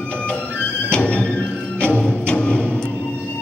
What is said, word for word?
(no speech)